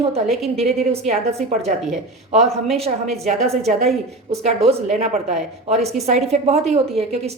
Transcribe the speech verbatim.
होता, लेकिन धीरे धीरे उसकी आदत सी पड़ जाती है और हमेशा हमें ज़्यादा से ज़्यादा ही उसका डोज लेना पड़ता है और इसकी साइड इफ़ेक्ट बहुत ही होती है, क्योंकि